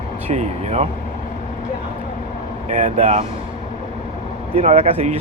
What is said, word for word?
to you, you know? And, um, you know, like I said, you just